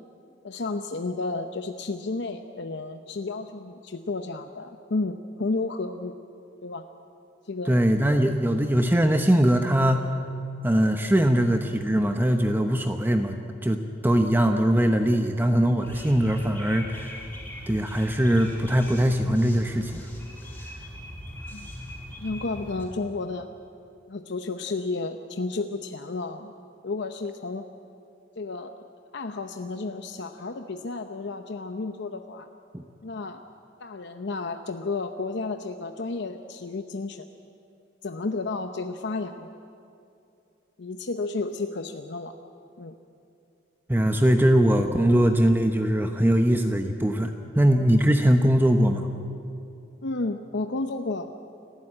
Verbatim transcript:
上级你的就是体制内的人是要求你去做这样的，嗯，同流合污，对吧？这个对，但有有的有些人的性格他呃适应这个体制嘛，他就觉得无所谓嘛，就都一样，都是为了利益。但可能我的性格反而对还是不太不太喜欢这些事情。那怪不得中国的足球事业停滞不前了。如果是从这个爱好型的这种小孩的比赛都要这样运作的话，那大人那整个国家的这个专业体育精神怎么得到这个发扬？一切都是有迹可循的了。嗯，对啊，所以这是我工作经历就是很有意思的一部分。那你你之前工作过吗？嗯，我工作过。